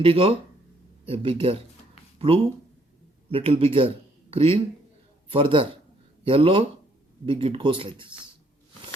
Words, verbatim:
indigo, a bigger. Blue, little bigger. Green, further. Yellow, big, it goes like this.